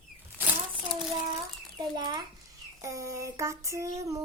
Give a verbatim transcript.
Daha sonra belə e, qatı